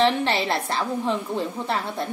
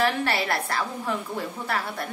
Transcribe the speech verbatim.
Đến đây là xã Vung Hưng của huyện Phú Tân, của tỉnh